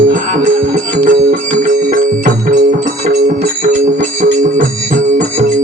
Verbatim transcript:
(no speech)